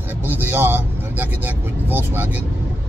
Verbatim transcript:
I believe they are, they're neck and neck with Volkswagen.